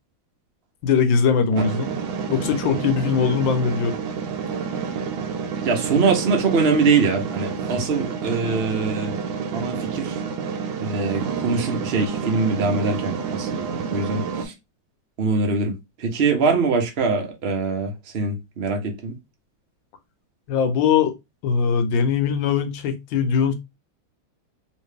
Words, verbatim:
Direkt izlemedim o yüzden. Yoksa çok iyi bir film olduğunu ben de biliyorum. Ya sonu aslında çok önemli değil ya. Hani asıl eee ana fikir eee konuşum şey film devam ederken aslında. O yüzden onu önerebilirim. Peki var mı başka eee, senin merak ettiğin? Ya bu e, Denis Villeneuve'ın çektiği Dune